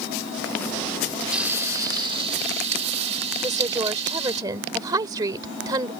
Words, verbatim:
Mister George Teverton of High Street, Tun